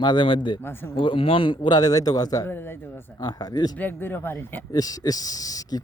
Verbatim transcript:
মাঝে মধ্যে মন উড়াতে যাইতো কথা ব্রেক দিতে পারি না ইস ইস কি